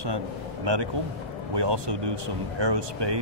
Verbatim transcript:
Medical. We also do some aerospace.